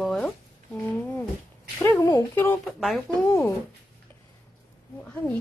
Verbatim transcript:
먹어요? 음. 그래, 그러면 오 킬로그램 말고 한